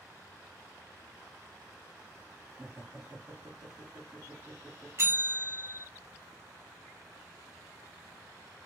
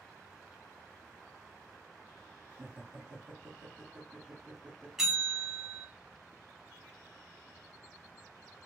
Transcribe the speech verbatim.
(no speech)